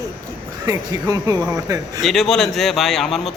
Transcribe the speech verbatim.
কি কমু আমাদের এটা বলেন যে ভাই আমার মতো